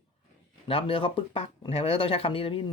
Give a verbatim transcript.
นะครับเนื้อเขาปึ๊กปักนะครับแล้วต้องใช้คำนี้นะพี่